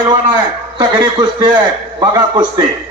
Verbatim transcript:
आहे, तगडी कुस्ती आहे, बघा कुस्ती.